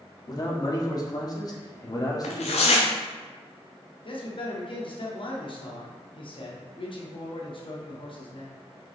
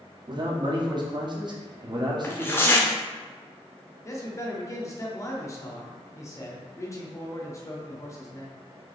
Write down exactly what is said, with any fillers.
Without money for his classes, and without a situation? Guess we'd better begin to step lively, Star, he said, reaching forward and stroking the horse's neck.